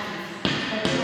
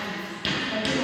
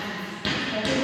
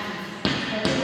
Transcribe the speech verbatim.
(no speech)